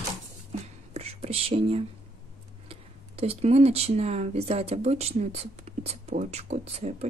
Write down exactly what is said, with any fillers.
прошу прощения. То есть мы начинаем вязать обычную цепочку, цепочку.